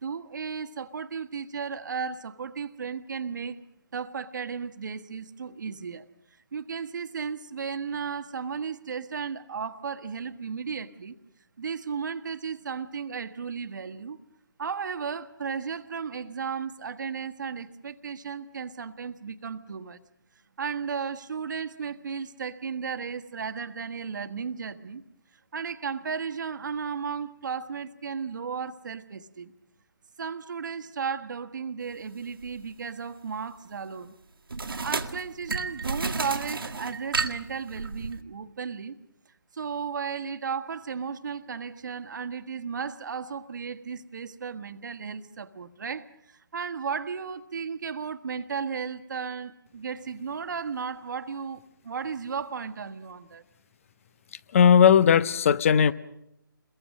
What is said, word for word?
Too, a supportive teacher or supportive friend can make tough academics days is too easier. You can see sense when uh, someone is stressed and offer help immediately. This human touch is something I truly value. However, pressure from exams, attendance, and expectations can sometimes become too much, and uh, students may feel stuck in the race rather than a learning journey. And a comparison among classmates can lower self-esteem. Some students start doubting their ability because of marks alone. Organizations don't always address mental well-being openly. So while it offers emotional connection and it is must also create this space for mental health support, right? And what do you think about mental health and gets ignored or not? What you what is your point on you on that? Uh, well, that's such an